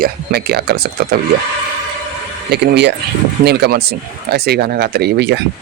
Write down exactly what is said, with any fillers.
मैं क्या कर सकता था भैया। लेकिन भैया नीलकमल सिंह ऐसे ही गाना गाते रहिए भैया।